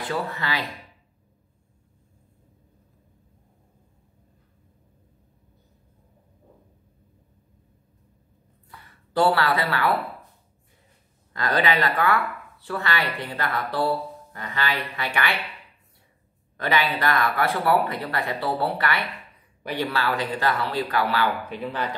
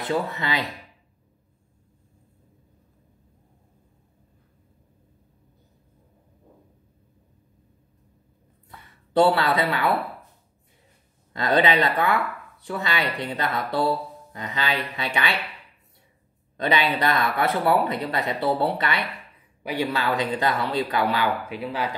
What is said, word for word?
số hai. Tô màu theo mẫu. À, ở đây là có số hai thì người ta họ tô à, hai hai cái. Ở đây người ta họ có số bốn thì chúng ta sẽ tô bốn cái. Bây giờ màu thì người ta không yêu cầu màu thì chúng ta chọn